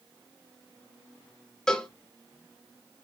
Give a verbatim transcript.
(no speech)